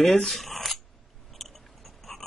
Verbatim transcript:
is